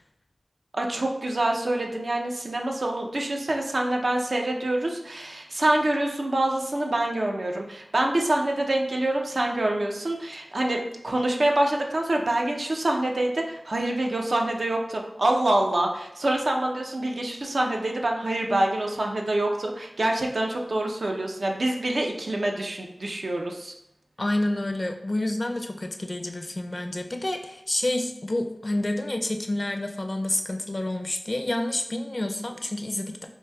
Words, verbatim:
Ay, çok güzel söyledin. Yani sinema salonu düşünsene senle ben seyrediyoruz. Sen görüyorsun bazısını ben görmüyorum. Ben bir sahnede denk geliyorum sen görmüyorsun. Hani konuşmaya başladıktan sonra Belgin şu sahnedeydi. Hayır Bilge o sahnede yoktu. Allah Allah. Sonra sen bana diyorsun Bilge şu sahnedeydi. Ben hayır Belgin o sahnede yoktu. Gerçekten çok doğru söylüyorsun. Yani biz bile ikilime düşün, düşüyoruz. Aynen öyle. Bu yüzden de çok etkileyici bir film bence. Bir de şey bu hani dedim ya çekimlerde falan da sıkıntılar olmuş diye. Yanlış bilmiyorsam çünkü izledik